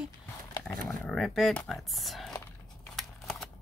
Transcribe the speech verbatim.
I don't want to rip it. Let's